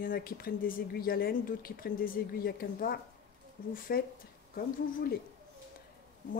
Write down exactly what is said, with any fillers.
Il y en a qui prennent des aiguilles à laine, d'autres qui prennent des aiguilles à canevas. Vous faites comme vous voulez. Moi,